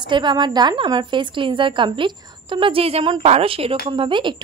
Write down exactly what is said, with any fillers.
Step আমার ডান, আমার face cleanser complete. তোমরা যে যেমন পারো সেরকমভাবে একটু